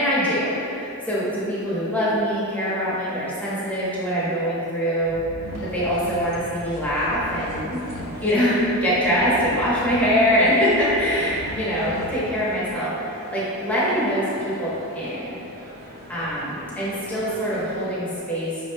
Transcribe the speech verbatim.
And I do. So to people who love me, care about me, that are sensitive to what I'm going through, but they also want to see me laugh and, you know, get dressed and wash my hair and, you know, take care of myself. Like, letting those people in um, and still sort of holding space